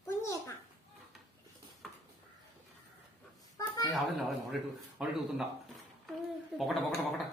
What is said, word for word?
കുഞ്ഞേക്കാം അവിടെ അവിടെ അവിടെ ഇട്ട് അവിടെ ഇട്ട് കുത്തണ്ട പോക്കട്ടെ പോക്കട്ടെ പോക്കട്ടെ